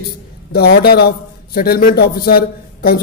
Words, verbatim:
The order of settlement officer